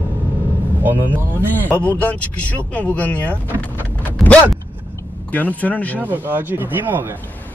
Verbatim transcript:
Ananı. O ne? Ha buradan çıkış yok mu buranın ya? Bak! Yanıp sönen ışığa bak acil. Gideyim abi.